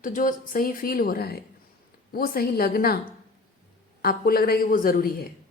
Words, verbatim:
तो जो सही फील हो रहा है, वो सही लगना आपको लग रहा है कि वो ज़रूरी है,